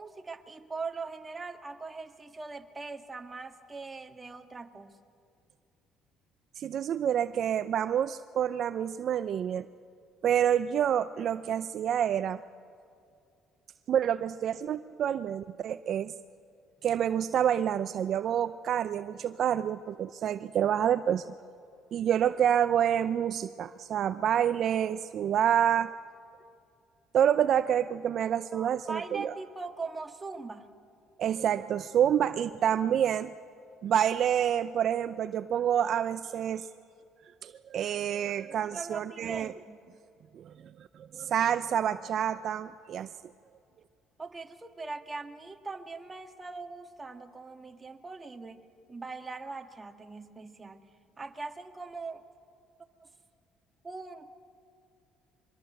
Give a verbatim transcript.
música y por lo general hago ejercicio de pesa más que de otra cosa. Si tú supieras que vamos por la misma línea, pero yo lo que hacía era, bueno, lo que estoy haciendo actualmente es que me gusta bailar, o sea, yo hago cardio, mucho cardio, porque tú sabes que quiero bajar de peso, y yo lo que hago es música, o sea, baile, sudar, todo lo que tenga que ver con que me haga sudar. ¿Baile tipo como zumba? Exacto, zumba, y también baile, por ejemplo, yo pongo a veces eh, canciones, salsa, bachata y así. Ok, tú supieras que a mí también me ha estado gustando, como en mi tiempo libre, bailar bachata en especial. Aquí hacen como un